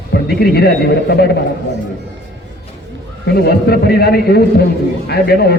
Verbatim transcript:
પણ દીકરી હીરા જેવી કબાટમાં રાખવાની હોય. પેલું વસ્ત્ર પરિધાન એવું જ થવું જોઈએ. આ બેનો